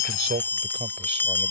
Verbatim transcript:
consulted the compass on the